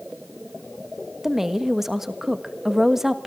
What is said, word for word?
The maid, who was also cook, arose up